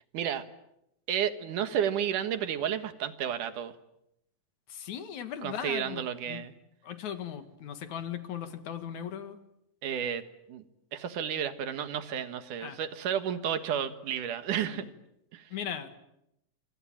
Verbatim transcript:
Mira, eh, no se ve muy grande, pero igual es bastante barato. Sí, es verdad. Considerando lo que... ocho como, no sé cuál es como los centavos de un euro. Eh, esas son libras, pero no, no sé, no sé. Ah. cero punto ocho libras. Mira,